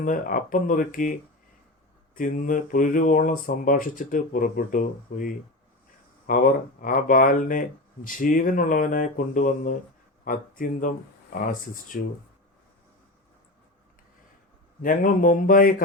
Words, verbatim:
നിന്ന് അപ്പം നുറുക്കി തിന്ന് പുലരുവോളം സംഭാഷിച്ചിട്ട് പുറപ്പെട്ടു പോയി. അവർ ആ ബാലനെ ജീവനുള്ളവനായി കൊണ്ടുവന്ന് അത്യന്തം ആശിച്ചു. ഞങ്ങൾ മുമ്പായി